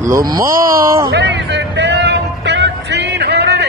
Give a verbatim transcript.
Lamar. Lays it down, thirteen hundred